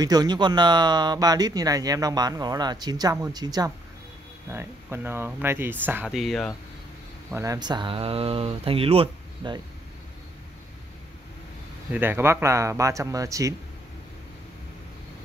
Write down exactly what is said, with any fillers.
Bình thường những con uh, ba lít như này thì em đang bán của nó là chín trăm hơn chín trăm. Đấy, còn uh, hôm nay thì xả thì uh, gọi là em xả uh, thanh lý luôn. Đấy. Thì để các bác là ba trăm chín mươi.